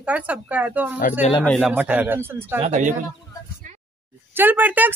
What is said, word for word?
सबका है तो हम संस्कार चल पड़ते हैं।